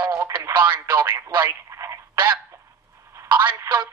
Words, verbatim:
all confined buildings. Like, that, I'm so